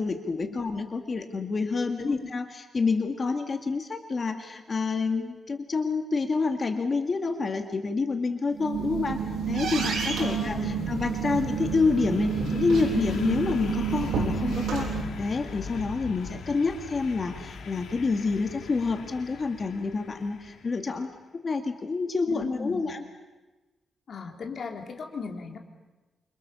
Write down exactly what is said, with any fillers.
lịch cùng với con nữa, có khi lại còn vui hơn nữa thì sao? Thì mình cũng có những cái chính sách là, à, trong trong tùy theo hoàn cảnh của mình chứ đâu phải là chỉ phải đi một mình thôi không, đúng không bạn? Đấy, thì bạn có thể là, à, vạch ra những cái ưu điểm này, những cái nhược điểm nếu mà mình có con hoặc là không có con. Đấy, để sau đó thì mình sẽ cân nhắc xem là là cái điều gì nó sẽ phù hợp trong cái hoàn cảnh để mà bạn, à, lựa chọn. Lúc này thì cũng chưa muộn mà, đúng không bạn? Ờ, tính ra là cái góc nhìn này nó